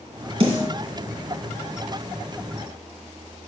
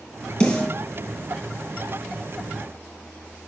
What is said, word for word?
(no speech)